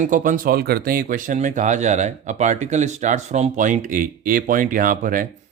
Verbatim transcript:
को अपन सॉल्व करते हैं। ये क्वेश्चन में कहा जा रहा है a particle starts from point A A point यहाँ पर है